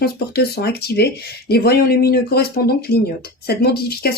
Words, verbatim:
transporteuse sont activées, les voyants lumineux correspondants clignotent. Cette modification